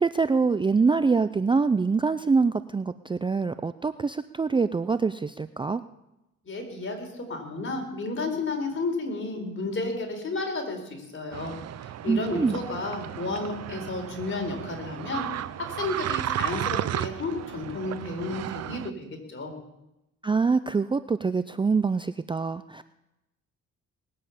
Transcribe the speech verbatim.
실제로 옛날 이야기나 민간 신앙 같은 것들을 어떻게 스토리에 녹아들 수 있을까? 옛 이야기 속 암호나 민간 신앙의 상징이 문제 해결의 실마리가 될 수 있어요. 이런 음흠. 요소가 모함에서 중요한 역할을 하면 학생들이 자연스럽게 한국 전통을 배우는 계기도 되겠죠. 아, 그것도 되게 좋은 방식이다.